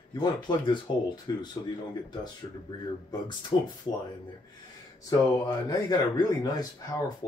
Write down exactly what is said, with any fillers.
You want to plug this hole too so that you don't get dust or debris or bugs don't fly in there. So uh, now you got a really nice, powerful